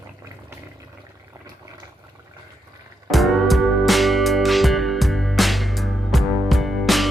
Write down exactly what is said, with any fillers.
(no speech)